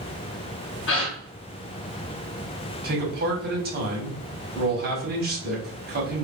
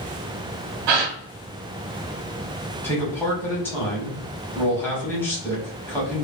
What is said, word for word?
Take a part at a time, roll half an inch thick, cut in